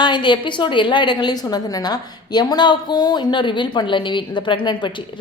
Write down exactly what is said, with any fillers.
நான் இந்த எபிசோடு எல்லா இடங்களையும் சொன்னது என்னென்னா, யமுனாவுக்கும் இன்னும் ரிவீல் பண்ணல நிவின் இந்த ப்ரெக்னென்ட் பற்றி.